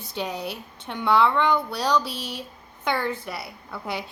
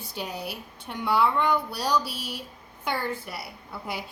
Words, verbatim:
Tuesday. Tomorrow will be Thursday, okay?